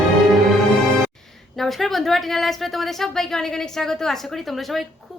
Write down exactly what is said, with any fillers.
নমস্কার বন্ধুরা, টিনা লাইফস্টাইলে তোমাদের সবাইকে অনেক অনেক স্বাগত। আশা করি তোমরা সবাই খুব